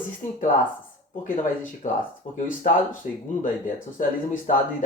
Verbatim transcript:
Existem classes. Por que não vai existir classes? Porque o Estado, segundo a ideia do socialismo, o Estado irá